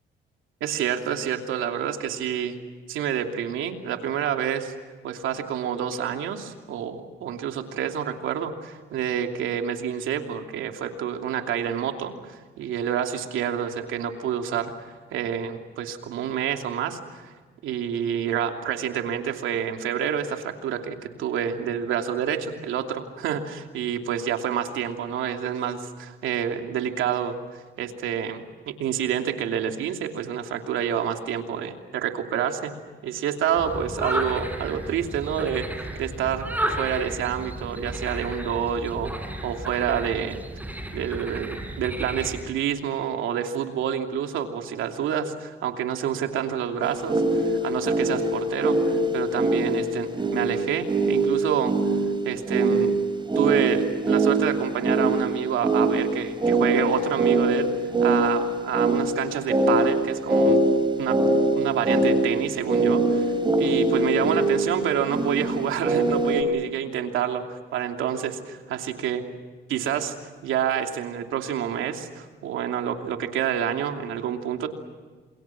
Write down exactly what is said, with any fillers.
Es cierto, es cierto. La verdad es que sí, sí me deprimí. La primera vez, pues fue hace como dos años o, o incluso tres, no recuerdo, de que me esguincé porque fue tu- una caída en moto y el brazo izquierdo es el que no pude usar eh, pues como un mes o más. Y ra- recientemente fue en febrero esta fractura que, que tuve del brazo derecho, el otro, y pues ya fue más tiempo, ¿no? Es, es más eh, delicado este incidente que el del esguince, pues una fractura lleva más tiempo de, de recuperarse. Y sí he estado pues algo, algo triste, ¿no? De, de estar fuera de ese ámbito, ya sea de un dojo o fuera de del, del plan de ciclismo o de fútbol incluso, por si las dudas, aunque no se use tanto los brazos, a no ser que seas portero, pero también este, me alejé e incluso este, tuve la suerte de acompañar a un amigo a, a ver que, que juegue otro amigo de él a, a unas canchas de pádel, que es como una, una variante de tenis, según yo, y pues me llamó la atención, pero no podía jugar, no podía ni siquiera intentarlo para entonces, así que quizás ya este, en el próximo mes, o bueno, lo, lo que queda del año, en algún punto